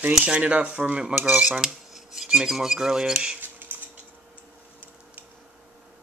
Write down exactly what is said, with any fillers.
Then he shined it up for my girlfriend to make it more girly-ish.